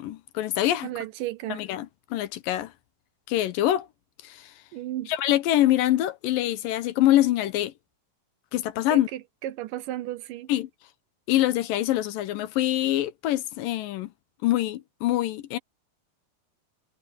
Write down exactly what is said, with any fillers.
con esta vieja, Con con la la chica. amiga, con la chica que él llevó. Mm, Yo me le quedé mirando y le hice así como la señal de ¿qué está ¿Qué, pasando? qué, qué está pasando? Sí. Sí, y los dejé ahí solos. O sea, yo me fui pues eh, muy, muy